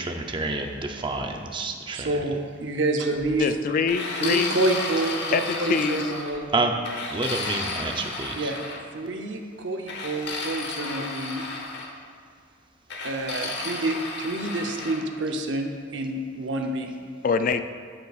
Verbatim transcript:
Trinitarian defines the Trinity. So you guys believe there's three, three entities. Um, let me answer, please. Yeah, three co-equal, co-eternal, uh, three, three distinct person in one being. Or name.